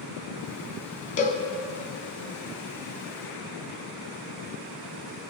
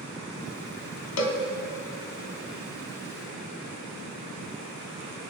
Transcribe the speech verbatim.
(no speech)